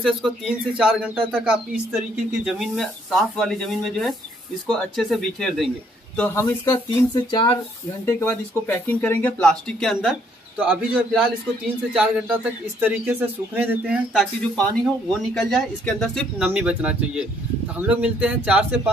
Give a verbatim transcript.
इसको तीन से चार घंटा तक आप इस तरीके की जमीन में, साफ वाली जमीन में जो है इसको अच्छे से बिखेर देंगे। तो हम इसका तीन से चार घंटे के बाद इसको पैकिंग करेंगे प्लास्टिक के अंदर। तो अभी जो है फिलहाल इसको तीन से चार घंटा तक इस तरीके से सूखने देते हैं ताकि जो पानी हो वो निकल जाए, इसके अंदर सिर्फ नमी बचना चाहिए। तो हम लोग मिलते हैं चार से